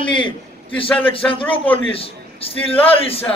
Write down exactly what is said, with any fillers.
της Αλεξανδρούπολης στη Λάρισα